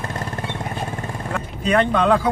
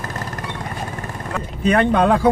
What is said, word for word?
Thì anh bảo là không